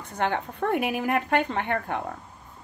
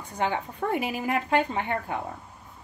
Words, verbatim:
I got for free. Didn't even have to pay for my hair color.